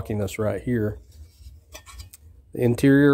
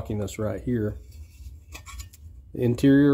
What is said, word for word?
This right here. The interior